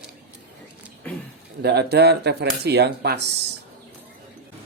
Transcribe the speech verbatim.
Tidak ada referensi yang pas.